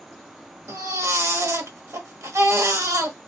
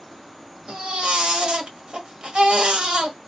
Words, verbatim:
(no speech)